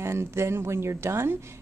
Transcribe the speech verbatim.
And then when you're done,